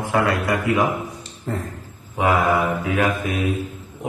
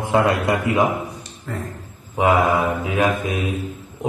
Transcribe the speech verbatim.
စားတာရတာပြီတော့ဟွာဒီကကေ